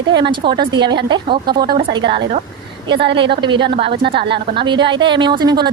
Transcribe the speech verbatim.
అయితే మంచి ఫొటోస్ తీయవి అంటే ఒక్క ఫోటో కూడా సరిగ్గా రాలేదు. ఇక సరే ఏదో ఒకటి వీడియో అన్న బాగా వచ్చినా చాలా అనుకున్నా. వీడియో అయితే మేము స్విమ్మింగ్ పూల్